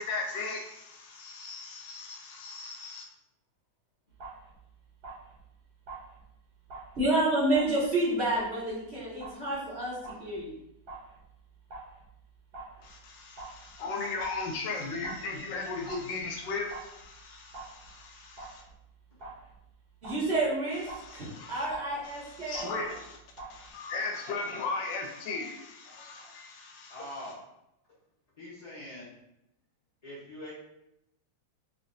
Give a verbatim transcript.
that big. You have a major feedback, but it can. It's hard for us to hear you. On your own trust, do you think you're able to get Dennis Swift? Did you say Risk? R I S K? Swift. S W I S T. Oh, he's saying if you